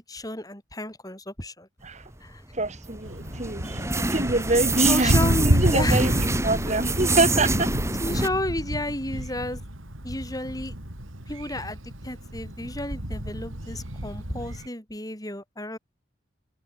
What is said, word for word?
and time consumption. Trust me, it is. It is a very Social big, it is a media very big problem. social media users usually people that are addicted to it, they usually develop this compulsive behavior around